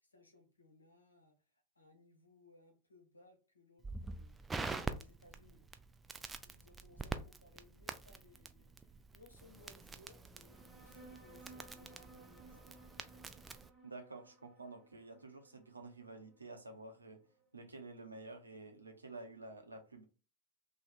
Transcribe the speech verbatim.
c'est un championnat à un niveau un peu bas que l'autre des États-Unis. D'accord, je comprends. Donc, il y a toujours cette grande rivalité à savoir euh, lequel est le meilleur et lequel a eu la, la plus